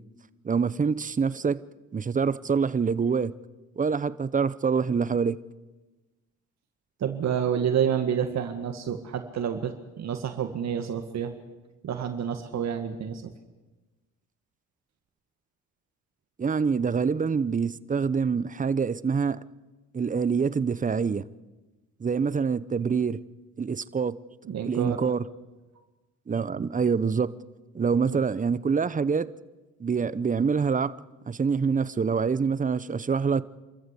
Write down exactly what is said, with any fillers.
لو ما فهمتش نفسك مش هتعرف تصلح اللي جواك، ولا حتى هتعرف تصلح اللي حواليك. طب آه، واللي دايما بيدافع عن نفسه حتى لو بت- نصحه بنية صافية، لو حد نصحه يعني بنية صافية. يعني ده غالبا بيستخدم حاجة اسمها الآليات الدفاعية، زي مثلا التبرير، الإسقاط، الإنكار. الإنكار. لو أيوه بالظبط. لو مثلا يعني كلها حاجات بيع- بيعملها العقل عشان يحمي نفسه. لو عايزني مثلا أش- أشرح لك